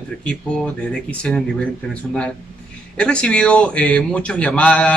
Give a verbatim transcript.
nuestro equipo de D X N a nivel internacional. He recibido eh, muchas llamadas